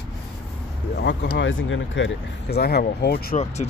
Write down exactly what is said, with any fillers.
The alcohol isn't gonna cut it because I have a whole truck to